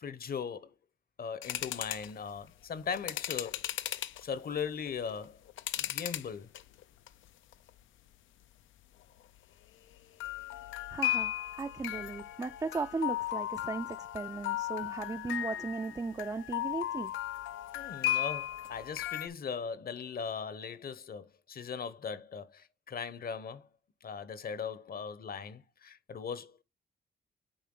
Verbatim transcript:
Fridjo uh, into mine. Uh, sometimes it's uh, circularly uh, gamble. Haha, I can relate. My fridge often looks like a science experiment. So, have you been watching anything good on T V lately? Hmm, no, I just finished uh, the l- uh, latest uh, season of that uh, crime drama, uh, The Shadow uh, Line. It was